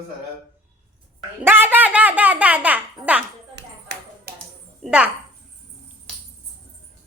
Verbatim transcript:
Da, da, da, da, da, da, da. Da.